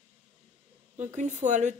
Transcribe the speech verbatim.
Donc une fois le